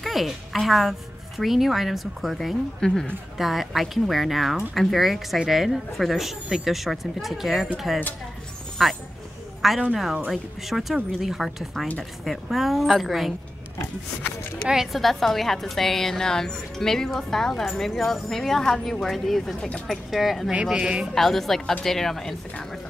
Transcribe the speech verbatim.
Great. I have three new items of clothing mm-hmm. that I can wear now. I'm very excited for those, like those shorts in particular, because I, I don't know, like shorts are really hard to find that fit well. Agree. All right, so that's all we had to say, and um, maybe we'll style them. Maybe I'll maybe I'll have you wear these and take a picture, and then maybe we'll just, I'll just like update it on my Instagram or something.